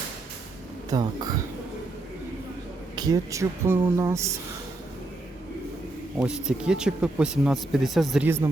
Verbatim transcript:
Так. Кетчупи у нас. Ось ці кетчупи по сімнадцять п'ятдесят з різними